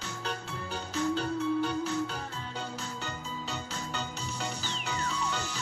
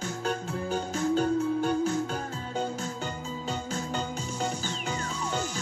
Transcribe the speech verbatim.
(no speech)